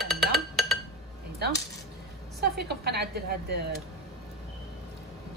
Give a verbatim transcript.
كامله هيدا صافي. كنبقى نعدل هاد